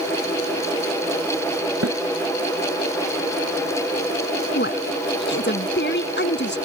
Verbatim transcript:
Well, he's a very